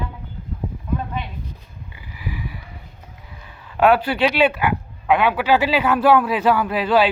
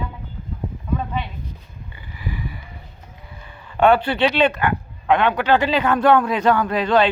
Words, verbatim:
अब કેટલે આમ કટા કેટલે કામ જો આમ રે જો આમ રે જો